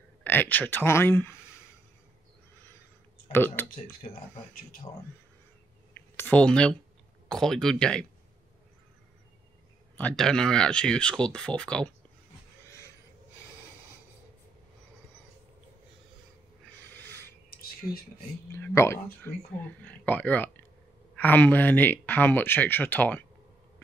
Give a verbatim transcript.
extra time. But it's going to have extra time. four nil, quite a good game. I don't know actually who scored the fourth goal. Excuse me. Right. Right, right. How many? How much extra time?